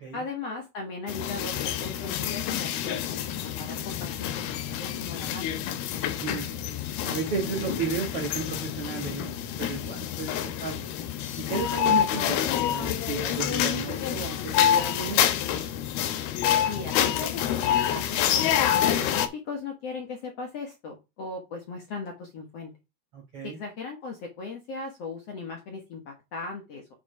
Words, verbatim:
Okey. Además, también ayuda a los reproductores a comparar con pacientes que siguen como la base. Ahorita dices los videos parecen profesionales, ¿no? Pero igual, pues, ¿y cuál es la necesidad? Los científicos no quieren que sepas esto, o pues muestran datos sin fuente. Si Okey. exageran consecuencias o usan imágenes impactantes o